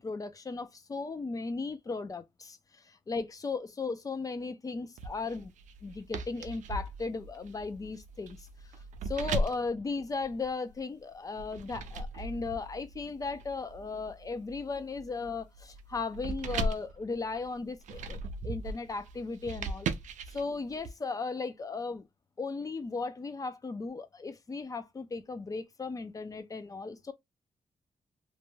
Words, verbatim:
production of so many products, like so so so many things are g- getting impacted by these things. So uh, these are the thing, uh, that, and uh, I feel that uh, uh, everyone is uh, having uh, rely on this internet activity and all. So yes, uh, like uh, only what we have to do, if we have to take a break from internet and all, so